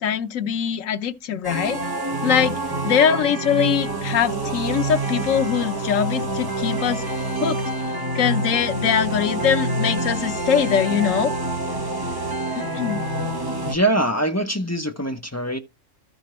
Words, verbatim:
time to be addictive, right? Like, they literally have teams of people whose job is to keep us hooked, because the algorithm makes us stay there, you know? Yeah, I watched this documentary